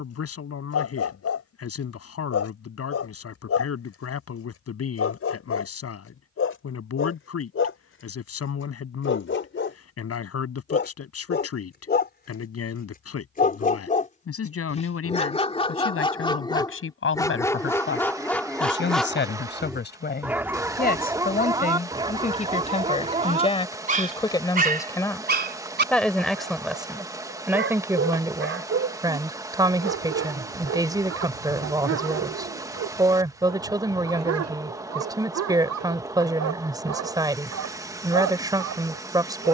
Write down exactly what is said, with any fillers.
bristled on my head, as in the horror of the darkness I prepared to grapple with the being at my side, when a board creaked as if someone had moved, and I heard the footsteps retreat, and again the click of the latch. Missus Joe knew what he meant, so she liked her little black sheep all the better for her plush, though she only said in her soberest way, "Yes, for one thing, you can keep your temper, and Jack, who is quick at numbers, cannot. That is an excellent lesson, and I think you have learned it well, friend, Tommy his patron, and Daisy the comforter of all his woes." For, though the children were younger than he, his timid spirit found pleasure in innocent society, and rather shrunk from rough sport